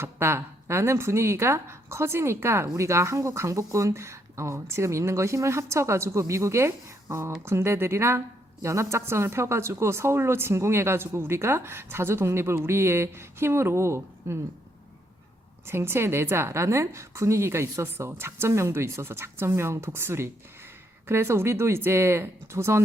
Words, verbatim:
같다라는 분위기가 커지니까 우리가 한국 강북군 어, 지금 있는 거 힘을 합쳐가지고 미국의 어, 군대들이랑 연합작전을 펴가지고 서울로 진공해가지고 우리가 자주 독립을 우리의 힘으로 음, 쟁취해내자라는 분위기가 있었어. 작전명도 있어서 작전명 독수리. 그래서 우리도 이제 조선